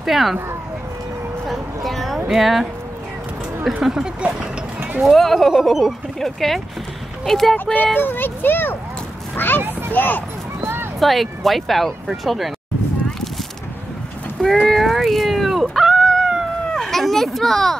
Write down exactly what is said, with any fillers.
Down. Come down? Yeah. Whoa! Are you okay? Hey, Declan! I can do it too! I sit! It's like Wipeout for children. Where are you? Ah! And this wall!